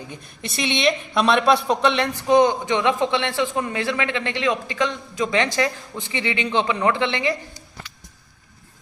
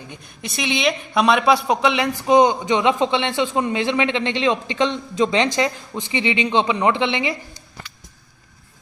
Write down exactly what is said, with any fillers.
इसीलिए हमारे पास focal lens को जो रफ फोकल लेंस है उसको मेजरमेंट करने के लिए ऑप्टिकल जो बेंच है उसकी रीडिंग को अपन नोट कर लेंगे।